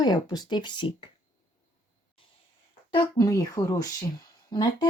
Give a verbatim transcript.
Я опустив сік. Так, мої хороші, на те